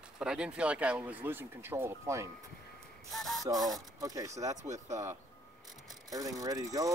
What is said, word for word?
but I didn't feel like I was losing control of the plane. So, okay, so that's with uh, everything ready to go.